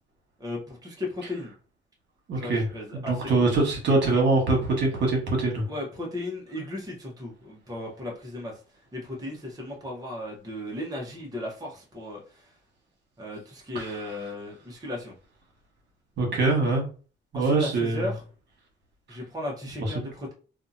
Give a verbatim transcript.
Euh, pour tout ce qui est protéines. Tu Ok. vois, je pèse Donc assez toi, toi, lourd. c'est toi, t'es vraiment un peu protéine, protéine, protéine. Donc. Ouais, protéines et glucides surtout, pour, pour la prise de masse. Les protéines, c'est seulement pour avoir euh, de l'énergie, de la force pour euh, euh, tout ce qui est euh, musculation. Ok, ouais. Ouais, Ensuite, à six c'est. heures, je vais prendre un petit bon, shaker c'est- de protéines.